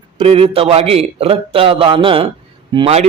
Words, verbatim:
ಪ್ರೇರಿತವಾಗಿ ರಕ್ತದಾನ ಮಾಡಿ